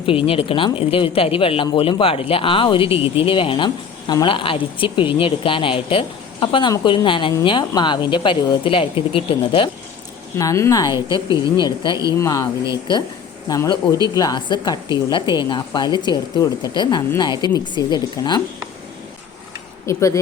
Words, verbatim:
പിഴിഞ്ഞെടുക്കണം. ഇതിൽ ഒരു തരി വെള്ളം പോലും പാടില്ല. ആ ഒരു രീതിയിൽ വേണം നമ്മൾ അരിച്ച് പിഴിഞ്ഞെടുക്കാനായിട്ട്. അപ്പോൾ നമുക്കൊരു നനഞ്ഞ മാവിൻ്റെ പരുവത്തിലായിരിക്കും ഇത് കിട്ടുന്നത്. നന്നായിട്ട് പിഴിഞ്ഞെടുത്ത ഈ മാവിലേക്ക് നമ്മൾ ഒരു ഗ്ലാസ് കട്ടിയുള്ള തേങ്ങാപ്പാൽ ചേർത്ത് കൊടുത്തിട്ട് നന്നായിട്ട് മിക്സ് ചെയ്തെടുക്കണം. ഇപ്പോൾ ഇത്